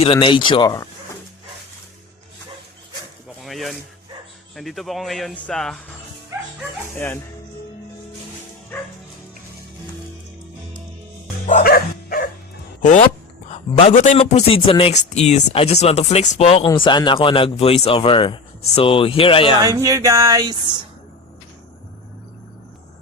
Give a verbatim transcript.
the nature. Nandito po ako ngayon. Nandito po ako ngayon sa ayan. Hop! Bago tayo mag-proceed sa next is, I just want to flex po kung saan ako nag-voice over. So, here I am. Oh, I'm here, guys!